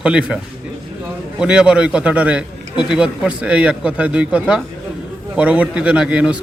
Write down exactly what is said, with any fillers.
খলিফা উনি আবার ওই কথাটারে প্রতিবাদ করছে। এই এক কথায় দুই কথা, পরবর্তীতে নাকি